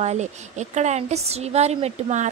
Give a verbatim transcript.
ఎక్కడ అంటే శ్రీవారి మెట్టు మార్గం